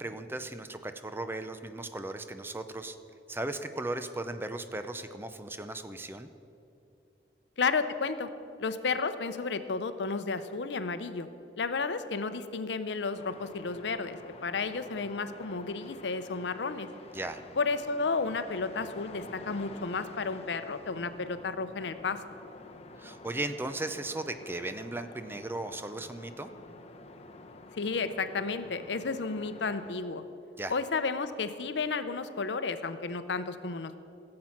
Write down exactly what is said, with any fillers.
Pregunta si nuestro cachorro ve los mismos colores que nosotros. ¿Sabes qué colores pueden ver los perros y cómo funciona su visión? Claro, te cuento. Los perros ven sobre todo tonos de azul y amarillo. La verdad es que no distinguen bien los rojos y los verdes, que para ellos se ven más como grises o marrones. Ya. Por eso una pelota azul destaca mucho más para un perro que una pelota roja en el pasto. Oye, entonces eso de que ven en blanco y negro solo es un mito. Sí, exactamente. Eso es un mito antiguo. Ya. Hoy sabemos que sí ven algunos colores, aunque no tantos como nosotros.